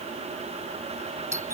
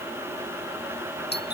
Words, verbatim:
(no speech)